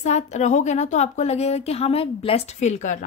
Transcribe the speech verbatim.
साथ रहोगे ना तो आपको लगेगा कि हाँ मैं ब्लेस्ड फील कर रहा हूँ।